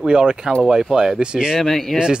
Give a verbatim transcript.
We are a Callaway player. This is yeah, mate. Yeah. This is